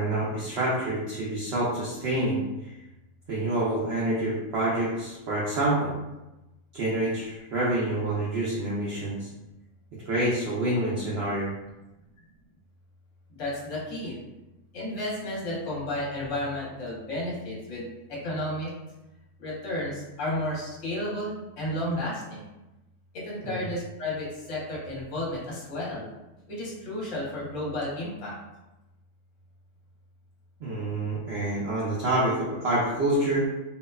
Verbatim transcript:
cannot be structured to be self-sustaining. Renewable energy projects, for example, generate revenue while reducing emissions. It creates a win-win scenario. That's the key. Investments that combine environmental benefits with economic returns are more scalable and long lasting. It Mhm. encourages private sector involvement as well, which is crucial for global impact. Mm, and on the topic of agriculture,